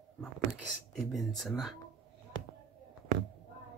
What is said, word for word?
ma pweks e ben sa la